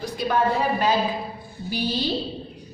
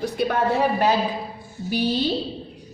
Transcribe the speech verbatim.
उसके बाद है बैग, बी